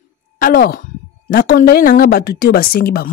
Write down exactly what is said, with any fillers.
Alors, na condamné nanga batuté basengi ba